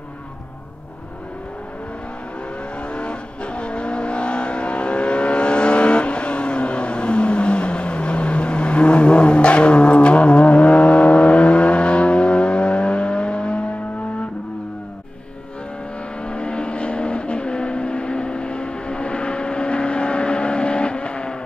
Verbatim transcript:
(no speech)